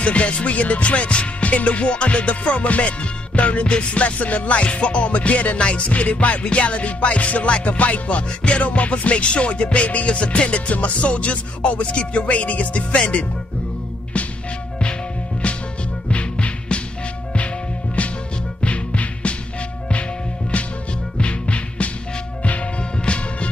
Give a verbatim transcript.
events. We in the trench, in the war under the firmament. Learning this lesson in life for Armageddonites. Get it right, reality bites you like a viper. Ghetto mothers, make sure your baby is attended to. My soldiers, always keep your radius defended.